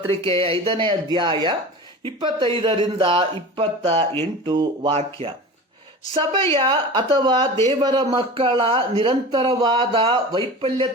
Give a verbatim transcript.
ಪತ್ರಿಕೆ ಐದನೇ ಅಧ್ಯಾಯ ಇಪ್ಪತ್ತೈದರಿಂದ ಇಪ್ಪತ್ತ ಎಂಟು ವಾಕ್ಯ. ಸಭೆಯ ಅಥವಾ ದೇವರ ಮಕ್ಕಳ ನಿರಂತರವಾದ ವೈಫಲ್ಯ